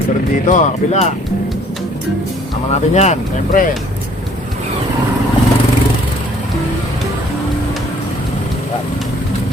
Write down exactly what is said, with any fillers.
Meron dito, kabila. Tama natin yan, siyempre.